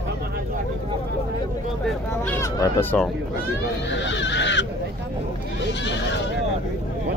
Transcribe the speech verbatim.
Vai, pessoal.